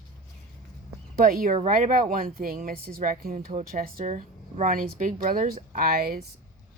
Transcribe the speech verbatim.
But you're right about one thing, Missus Raccoon told Chester. Ronnie's big brother's eyes